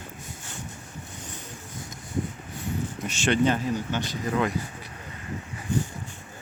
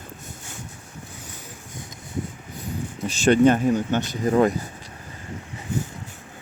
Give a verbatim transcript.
Щодня гинуть наші герої.